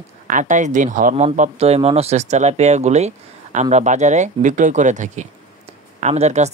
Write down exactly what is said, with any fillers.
আঠাশ দিন হরমোনপ্রাপ্ত এই মনোসেস তেলাপিয়াগুলি আমরা বাজারে বিক্রয় করে থাকি। আমাদের কাছ